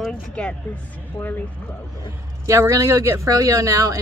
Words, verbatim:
I'm going to get this four-leaf clover. Yeah, we're gonna go get Froyo now. And